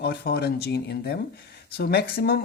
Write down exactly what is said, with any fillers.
or foreign gene in them. So maximum